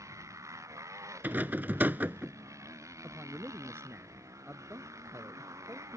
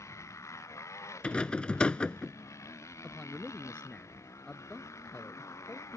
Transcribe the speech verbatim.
Upon removing the snack, a bump color